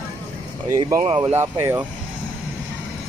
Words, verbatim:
O, yung iba nga, wala pa eh, oh.